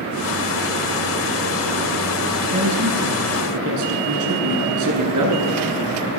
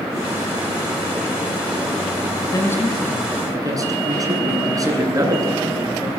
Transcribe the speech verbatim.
Yes, you should consider that.